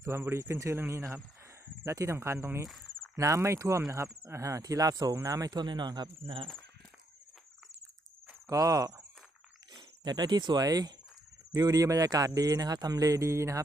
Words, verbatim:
สุพรรณบุรีขึ้นชื่อเรื่องนี้นะครับและที่สำคัญตรงนี้น้ำไม่ท่วมนะครับอ่าที่ราบสูงน้ำไม่ท่วมแน่นอนครับนะฮะก็อยากได้ที่สวยวิวดีบรรยากาศดีนะครับทำเลดีนะครับ